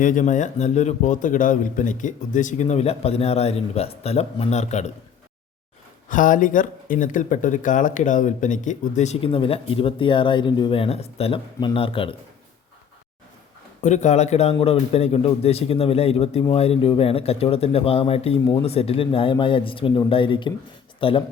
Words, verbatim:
അനുയോജ്യമായ നല്ലൊരു പോത്ത് കിടാവ് വിൽപ്പനയ്ക്ക് ഉദ്ദേശിക്കുന്ന വില പതിനാറായിരം രൂപ. സ്ഥലം മണ്ണാർക്കാട്. ഹാലികർ ഇനത്തിൽപ്പെട്ട ഒരു കാളക്കിടാവ് വിൽപ്പനയ്ക്ക് ഉദ്ദേശിക്കുന്ന വില ഇരുപത്തിയാറായിരം രൂപയാണ്. സ്ഥലം മണ്ണാർക്കാട്. ഒരു കാളക്കിടാവും കൂടെ വിൽപ്പനയ്ക്കുണ്ട്. ഉദ്ദേശിക്കുന്ന വില ഇരുപത്തി മൂവായിരം രൂപയാണ്. കച്ചവടത്തിൻ്റെ ഭാഗമായിട്ട് ഈ മൂന്ന് സെറ്റിലും ന്യായമായ അഡ്ജസ്റ്റ്മെൻറ്റ് ഉണ്ടായിരിക്കും. സ്ഥലം